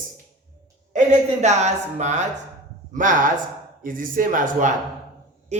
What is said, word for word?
Anything that has mass, mass is the same as what?